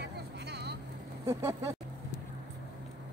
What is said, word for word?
过船了啊！